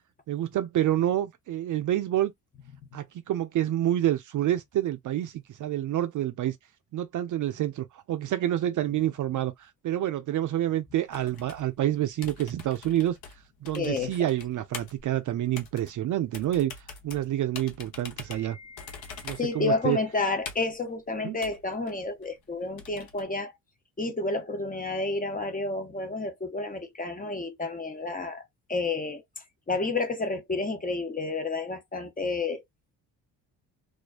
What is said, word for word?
me gustan, pero no, eh, el béisbol aquí como que es muy del sureste del país y quizá del norte del país, no tanto en el centro, o quizá que no estoy tan bien informado, pero bueno, tenemos obviamente al, al país vecino que es Estados Unidos, donde sí hay una fanaticada también impresionante, ¿no? Hay unas ligas muy importantes allá. No sí, te iba a comentar eso justamente de Estados Unidos. Estuve un tiempo allá y tuve la oportunidad de ir a varios juegos de fútbol americano y también la, eh, la vibra que se respira es increíble, de verdad es bastante